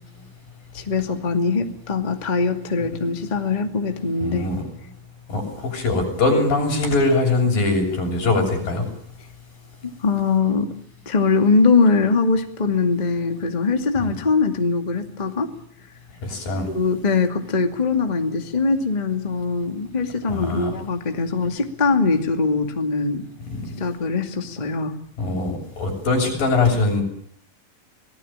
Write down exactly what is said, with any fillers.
집에서 많이 해보다가 다이어트를 좀 시작을 해보게 됐는데, 어, 어, 혹시 어떤 방식을 하셨는지 좀 여쭤봐도 될까요? 어, 제가 원래 운동을 하고 싶었는데, 그래서 헬스장을 처음에 등록을 했다가, 헬스장. 그, 네, 갑자기 코로나가 이제 심해지면서 헬스장을 못 아, 나가게 돼서 식단 위주로 저는 시작을 했었어요. 어, 어떤 식단을 하셨는지